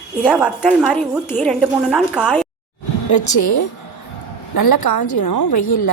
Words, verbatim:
இதை வத்தல் மாதிரி ஊற்றி ரெண்டு மூணு நாள் காய வச்சு நல்லா காஞ்சிடும் வெயிலில்.